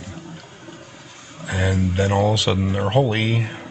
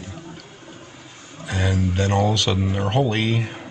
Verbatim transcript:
And then all of a sudden they're holy,